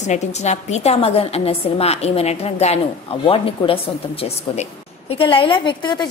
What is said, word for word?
నటించిన పీతామగన్ అన్న సినిమా ఈమె నటనకు గాను అవార్డుని కూడా సొంతం చేసుకుంది. ఇక లైలా వ్యక్తిగత